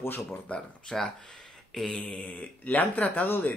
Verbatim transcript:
puedo soportar. O sea, eh, le han tratado de